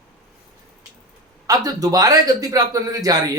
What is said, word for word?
अब जब दोबारा गद्दी प्राप्त करने के लिए जा रही है